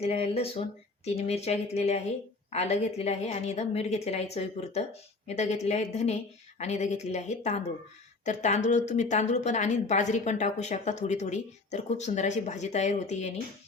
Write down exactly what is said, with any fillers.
घेतलेलं आहे लसूण, तीन मिरच्या घेतलेल्या आहे, आलं घेतलेलं आहे आणि इथं मीठ घेतलेलं आहे चवीपुरतं. इथं घेतलेले आहे धने आणि इथं घेतलेले आहे तांदूळ. तर तांदूळ तुम्ही तांदूळ पण आणि बाजरी पण टाकू शकता थोडी थोडी, तर खूप सुंदर अशी भाजी तयार होती यानी.